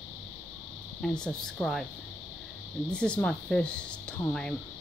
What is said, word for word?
and subscribe. And this is my first time